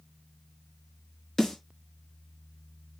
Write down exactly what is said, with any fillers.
(no speech)